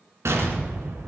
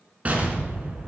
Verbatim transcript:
(no speech)